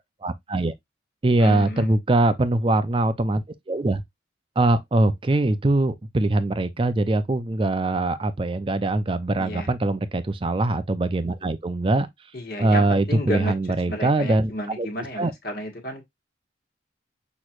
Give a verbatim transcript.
Warna ya? Iya, terbuka, penuh warna, otomatis ya udah, eee, oke itu pilihan mereka, jadi aku nggak, apa ya, nggak ada angga beranggapan Iya. kalau mereka itu salah atau bagaimana, itu enggak, Iya, yang eee, itu penting nggak pilihan nge-judge mereka mereka yang dan kalau gimana-gimana ya, bisa Mas, karena itu kan